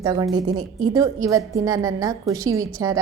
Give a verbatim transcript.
ತಗೊಂಡಿದ್ದೀನಿ. ಇದು ಇವತ್ತಿನ ನನ್ನ ಖುಷಿ ವಿಚಾರ.